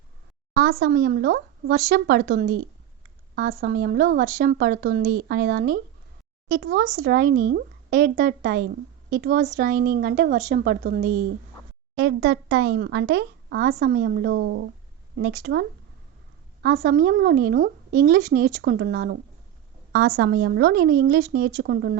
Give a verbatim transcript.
ఆ సమయంలో వర్షం పడుతుంది. ఆ సమయంలో వర్షం పడుతుంది అనేదాన్ని it was raining at that time. It was raining అంటే వర్షం పడుతుంది. ఎట్ దట్ టైమ్ అంటే ఆ సమయంలో. నెక్స్ట్ వన్, ఆ సమయంలో నేను ఇంగ్లీష్ నేర్చుకుంటున్నాను. ఆ సమయంలో నేను ఇంగ్లీష్ నేర్చుకుంటున్నాను